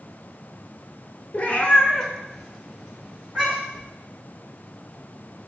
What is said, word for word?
(no speech)